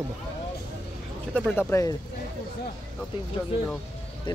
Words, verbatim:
Deixa eu te perguntar pra ele. Não tem videogame não.